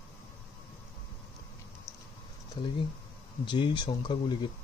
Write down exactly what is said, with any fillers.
তাহলে কি যেই সংখ্যাগুলিকে